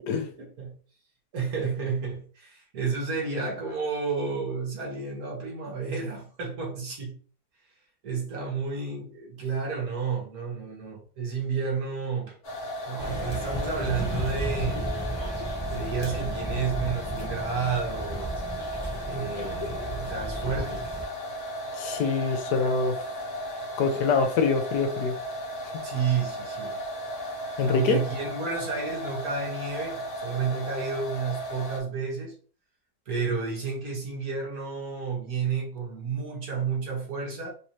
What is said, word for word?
Eso sería como saliendo a primavera o algo así. Está muy claro, no, no, no, no. Es invierno. No, no estamos hablando de, de días que tienes menos un grado. Eh, o sea, es fuerte. Sí, será congelado, frío, frío, frío. Sí, sí, sí. Aunque ¿Enrique? aquí en Buenos Aires no cae nieve, solamente ha caído unas pocas veces, pero dicen que este invierno viene con mucha, mucha fuerza